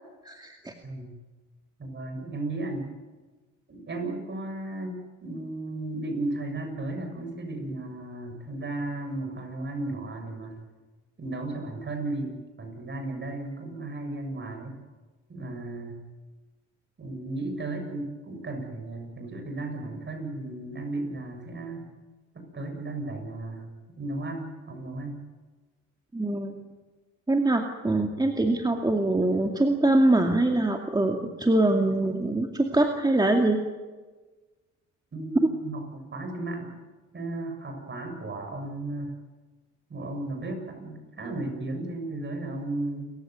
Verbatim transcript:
Vâng, em nghĩ là em cũng có ừm, định thời gian tới là cũng sẽ định à, tham gia một vài nấu ăn nhỏ để mà nấu cho bản thân, vì khoảng thời gian gần đây em cũng hay đi ăn ngoài ấy. Mà nghĩ tới thì cũng cần phải dành chút thời gian cho bản thân, thì đang định là sẽ sắp tới thời gian rảnh là nấu ăn, học nấu ăn. Ừ. Em học ừ, em tính học ở trung tâm mà hay là học ở trường trung cấp hay là gì? Ừm, học một khóa trên mạng, ờ, học khóa của ông một ông đầu bếp khá khá là nổi tiếng trên thế giới là ông